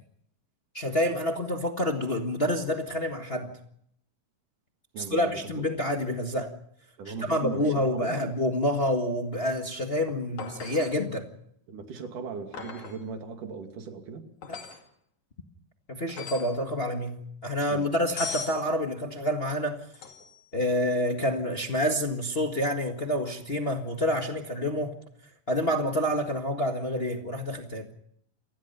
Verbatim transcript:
شتايم. انا كنت مفكر الد- المدرس ده بيتخانق مع حد، يا بس طلع نهار بيشتم ابيض. بنت عادي بيهزقها. طب هم شتمها اكيد بابوها ماشيين وبقى ب- بامها، وبقى شتايم سيئه جدا. ما فيش رقابه على الحاجات دي، لحد ما يتعاقب او يتفصل او كده؟ مفيش رقابه، هترقب على مين؟ احنا المدرس حتى بتاع العربي اللي كان شغال معانا آه، كان اشمئز من الصوت يعني وكده والشتيمه، وطلع عشان يكلمه. بعدين بعد ما طلع قال لك انا هوجع دماغي ليه، وراح داخل تاني.